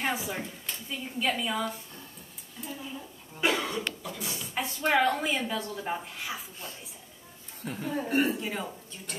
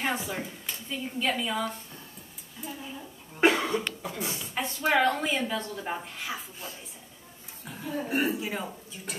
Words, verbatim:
Counselor, you think you can get me off? I swear I only embezzled about half of what they said. You know, you did.